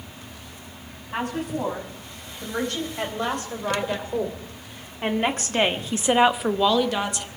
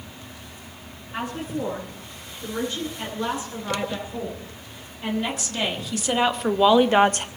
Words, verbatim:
As before, the merchant at last arrived at Hull, and next day he set out for Wali Dodd's